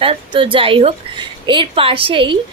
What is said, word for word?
একটা। তো যাই হোক, এর পাশেই